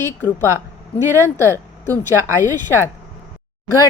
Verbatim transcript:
ती कृपा निरंतर तुमच्या आयुष्यात घड